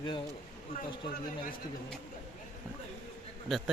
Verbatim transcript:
Ya, pas terjadi nangis gitu.